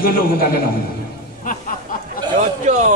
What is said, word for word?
Gunung kita kenal. Cocok.